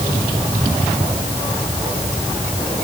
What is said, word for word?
(no speech)